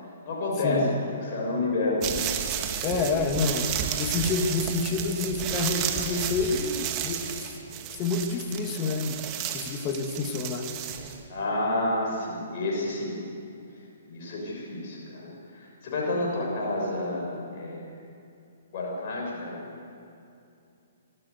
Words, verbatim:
Não acontece, os caras não liberam. É, é, não. No sentido, no sentido de ficar com você, ser muito difícil, né? Conseguir fazer funcionar. Ah, sim, esse sim. Isso é difícil, cara. Você vai estar na tua casa é, agora à tarde, cara?